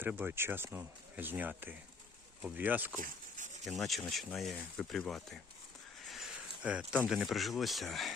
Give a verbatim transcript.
треба вчасно зняти обв'язку, іначе починає випрівати. Там, де не прижилося,